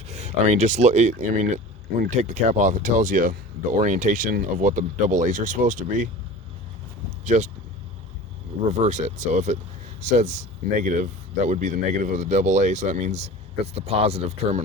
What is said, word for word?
I mean, just look, I mean, when you take the cap off, it tells you the orientation of what the double laser is supposed to be. Just reverse it. So if it says negative, that would be the negative of the double A, so that means that's the positive terminal.